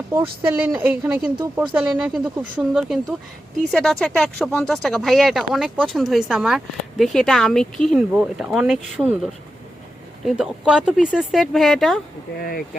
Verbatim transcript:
Porcelain, এইখানে কিন্তু পোর্সেলিনের কিন্তু খুব সুন্দর কিন্তু টি সেট আছে একটা একশো পঞ্চাশ টাকা। ভাইয়া এটা অনেক পছন্দ হয়েছে আমার, দেখি এটা আমি কিনবো, এটা অনেক সুন্দর। কিন্তু কত পিসের সেট ভাইয়া এটা?